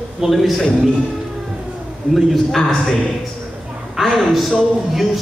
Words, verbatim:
Well, let me say me. I'm going to use I statements. I am so used